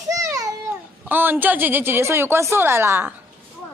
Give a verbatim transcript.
哦，你叫姐姐，姐姐说有怪兽来啦。